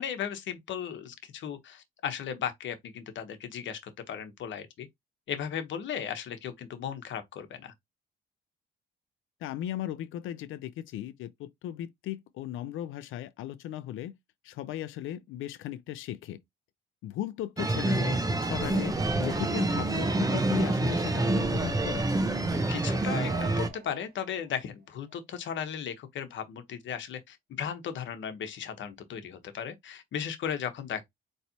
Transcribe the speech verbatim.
মানে এভাবে সিম্পল কিছু আসলে বাক্যে আপনি কিন্তু তাদেরকে জিজ্ঞেস করতে পারেন পোলাইটলি। এভাবে বললে আসলে কেউ কিন্তু মন খারাপ করবে না। তা আমি আমার অভিজ্ঞতায় যেটা দেখেছি যে তথ্যভিত্তিক ও নম্র ভাষায় আলোচনা হলে সবাই আসলে বেশ খানিকটা শেখে। ভুল তথ্য ছড়ালে ছড়ালে অন্যকে ভাবতে হয়। এতে আসলে শেখার প্রক্রিয়াটা ক্ষতিগ্রস্ত হয়। কিছুটা একটু পড়তে পারে। তবে দেখেন ভুল তথ্য ছড়ালে লেখকের ভাবমূর্তিতে আসলে ভ্রান্ত ধারণা বেশি সাধারণত তৈরি হতে পারে। বিশেষ করে যখন দেখ